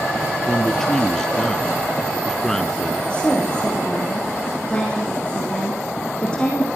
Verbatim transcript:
When the tree was down, his grandfather. Sir, said the boy, glancing at him, pretending